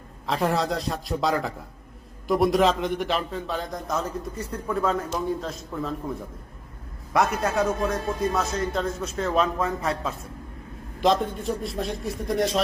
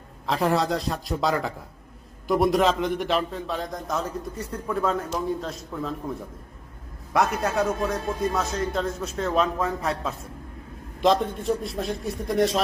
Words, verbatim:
আঠারো হাজার সাতশো বারো টাকা। তো বন্ধুরা, আপনারা যদি ডাউন পেমেন্ট বাড়িয়ে দেন তাহলে কিন্তু কিস্তির পরিমাণ এবং ইন্টারেস্টের পরিমাণ কমে যাবে। বাকি টাকার উপরে প্রতি মাসে ইন্টারেস্ট বসবে ওয়ান পয়েন্ট ফাইভ পার্সেন্ট। তো আপনি যদি চব্বিশ মাসের কিস্তিতে নিয়ে